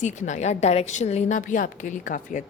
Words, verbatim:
सीखना या डायरेक्शन लेना भी आपके लिए काफ़ी अच्छा